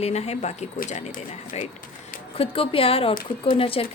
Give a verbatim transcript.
लेना है, बाकी को जाने देना है, राइट। खुद को प्यार और खुद को नर्चर